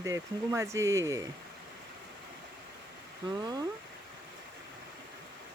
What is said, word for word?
네, 궁금하지? 어?